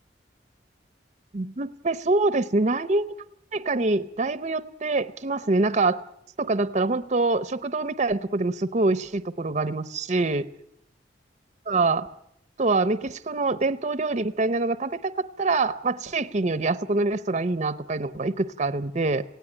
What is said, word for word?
ぶっつけそうですね。何がないかにだいぶ寄ってきますね。なんか、あっちとかだったら本当、食堂みたいなところでもすごい美味しいところがありますし、ああとはメキシコの伝統料理みたいなのが食べたかったら、まあ、地域によりあそこのレストランいいなとかいうのがいくつかあるんで、